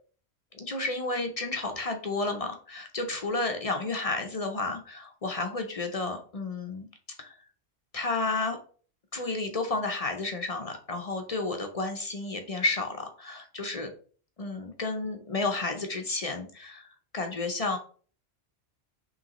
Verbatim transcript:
就是因为争吵太多了嘛，就除了养育孩子的话，我还会觉得，嗯，他注意力都放在孩子身上了，然后对我的关心也变少了。就是，嗯，跟没有孩子之前，感觉像